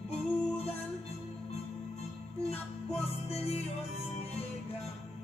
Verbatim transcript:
Budan na postelí od sněga.